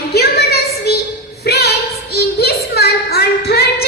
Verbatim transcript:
Thank you, Manasvi. Friends, in this month on third